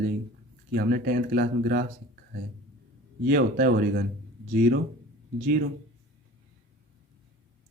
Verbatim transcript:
कि हमने tenth class में ग्राफ सीखा है, ये होता है ओरिजिन जीरो जीरो।